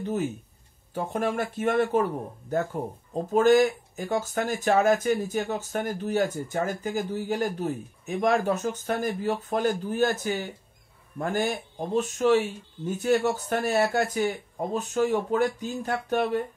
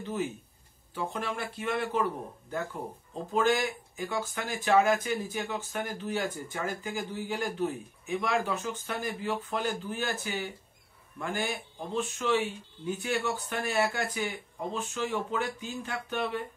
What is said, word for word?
দুই, তখন আমরা কিভাবে করব দেখো, ওপরে একক স্থানে চার আছে, নিচে একক স্থানে দুই আছে, চারের থেকে দুই গেলে দুই। এবার দশক স্থানে বিয়োগ ফলে দুই আছে, মানে অবশ্যই নিচে একক স্থানে এক আছে, অবশ্যই ওপরে তিন থাকতে হবে।